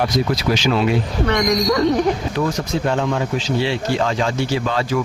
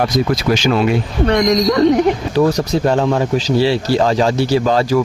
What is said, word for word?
आपसे कुछ क्वेश्चन होंगे, मैंने नहीं करने। तो सबसे पहला हमारा क्वेश्चन ये है कि आज़ादी के बाद जो